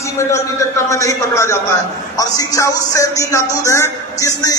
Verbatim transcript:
में नहीं पकड़ा जाता है। और शिक्षा उससे दी ना दूध है जिसने